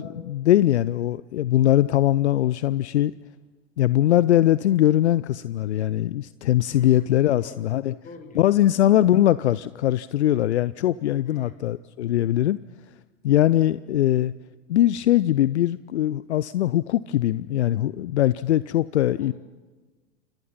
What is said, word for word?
değil yani o bunların tamamından oluşan bir şey. Ya bunlar devletin görünen kısımları yani temsiliyetleri aslında. Hani bazı insanlar bununla karşı, karıştırıyorlar. Yani çok yaygın hatta söyleyebilirim. Yani e, bir şey gibi bir e, aslında hukuk gibi yani hu- belki de çok da